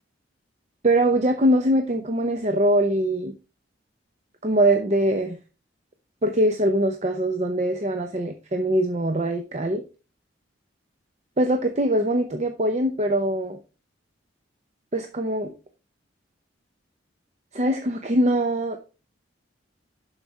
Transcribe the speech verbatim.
Pero ya cuando se meten como en ese rol y como de, de- porque he visto algunos casos donde se van a hacer feminismo radical, pues lo que te digo es bonito que apoyen, pero pues como, ¿sabes? Como que no.